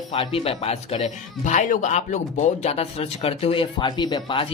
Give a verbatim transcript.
F R P bypass करे। भाई लोग आप लोग बहुत ज्यादा सर्च करते हो एफ आर पी बाईपास